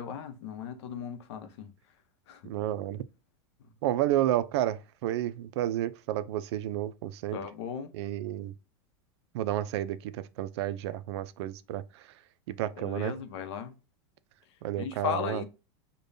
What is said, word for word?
Ah, não é todo mundo que fala assim. Não, bom, valeu, Léo. Cara, foi um prazer falar com você de novo, como Tá sempre. bom, E vou dar uma saída aqui, tá ficando tarde já, arrumar as coisas pra ir pra cama, né? beleza, vai lá. A Valeu, gente cara. fala aí. Uma...